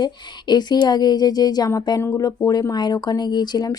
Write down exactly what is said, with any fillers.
এসেই আগে এই যে যে জামা প্যান্টগুলো পরে মায়ের ওখানে গিয়েছিলাম